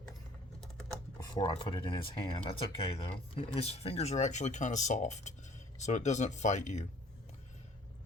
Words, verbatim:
before I put it in his hand. That's okay though. His fingers are actually kind of soft, so it doesn't fight you.